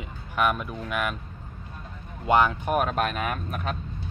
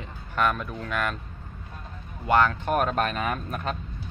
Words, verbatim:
พามาดูงานวางท่อระบายน้ำนะครับ